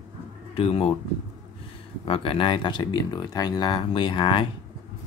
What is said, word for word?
trừ một. Và cái này ta sẽ biến đổi thành là mười hai